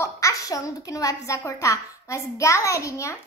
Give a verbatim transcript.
achando que não vai precisar cortar. Mas, galerinha,